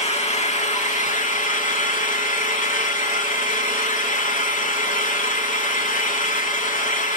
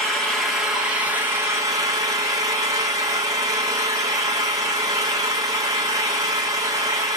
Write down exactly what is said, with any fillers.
(no speech)